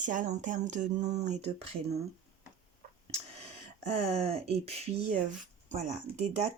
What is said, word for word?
en termes de nom et de prénom. Euh, et puis, euh, voilà, des dates